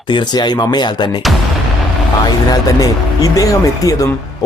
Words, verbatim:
തീർച്ചയായും അമ്മയാൽ തന്നെ. ആയതിനാൽ തന്നെ ഇദ്ദേഹം എത്തിയതും